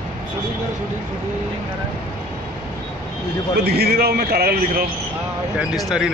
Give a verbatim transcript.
दिख रहा हूँ मैं, काला काला दिख रहा हूँ। क्या दिखता रही